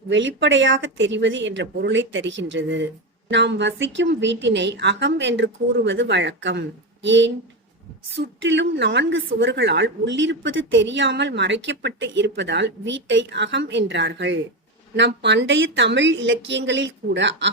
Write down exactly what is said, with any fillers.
வெளிப்படையாக தெரிவது என்ற பொருளை தருகின்றது. நாம் வசிக்கும் வீட்டினை அகம் என்று கூறுவது வழக்கம். ஏன்? சுற்றிலும் நான்கு சுவர்களால் உள்ளிருப்பது தெரியாமல் மறைக்கப்பட்டு இருப்பதால் வீட்டை அகம் என்றார்கள். நம் பண்டைய தமிழ் இலக்கியங்களில் கூட